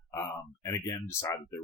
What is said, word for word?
Um, and again, decided there